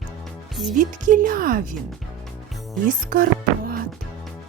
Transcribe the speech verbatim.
Звідкіля він? Із Карпат,